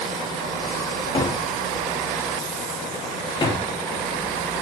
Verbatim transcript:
(no speech)